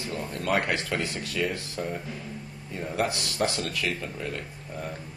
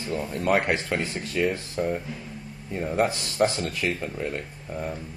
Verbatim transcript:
well, in my case, twenty-six years. So, you know, that's that's an achievement, really. Um,